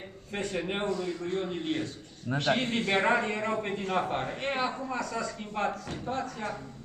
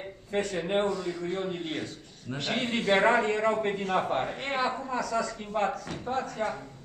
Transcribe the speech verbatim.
F S N-ului lui Ion Iliescu. Și liberalii erau pe din afară. E, acum s-a schimbat situația.